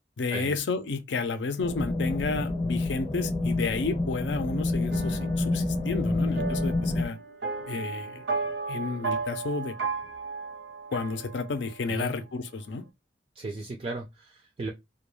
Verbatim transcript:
de Sí. eso y que a la vez los mantenga vigentes y de ahí pueda uno seguir susi subsistiendo, ¿no? En el caso de que sea, eh, en el caso de cuando se trata de generar Ujú. recursos, ¿no? Sí, sí, sí, claro. Y lo